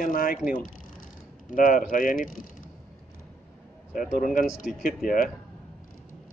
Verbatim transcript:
naik nih. Bentar, saya ini saya turunkan sedikit ya.